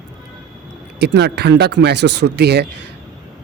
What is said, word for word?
इतना ठंडक महसूस होती है।